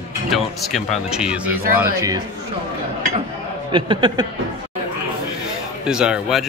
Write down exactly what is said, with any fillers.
Don't skimp on the cheese. There's a lot of cheese. These are wedges.